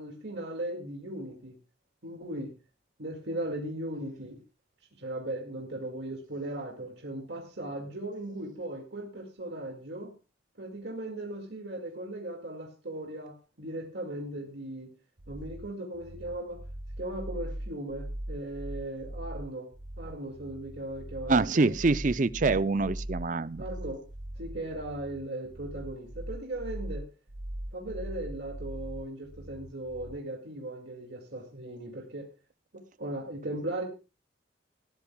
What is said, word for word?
al finale di Unity, in cui nel finale di Unity, cioè vabbè, non te lo voglio spoilerare, però c'è un passaggio in cui poi quel personaggio praticamente lo si vede collegato alla storia direttamente di, non mi ricordo come si chiamava, si chiamava come il fiume, eh, Arno, Arno se non mi chiamava, chiamava. Ah sì, sì, sì, sì, c'è uno che si chiama Arno. Arno, sì, che era il, il protagonista. Praticamente fa vedere il lato in certo senso negativo anche degli assassini, perché ora i Templari